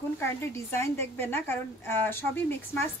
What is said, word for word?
কোন kindly design দেখবেন না, কারণ সবই মিক্স ম্যাচ